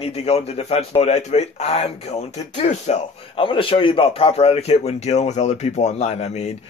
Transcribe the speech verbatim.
need to go into defense mode, activate, I'm going to do so. I'm going to show you about proper etiquette when dealing with other people online. I mean,